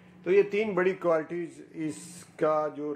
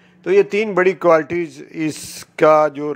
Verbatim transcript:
तो ये तीन बड़ी क्वालिटीज़ इसका जो